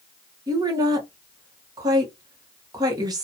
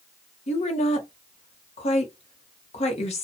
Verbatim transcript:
You were not quite quite yourself.